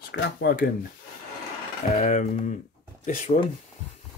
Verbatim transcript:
Scrap wagon. Um, this one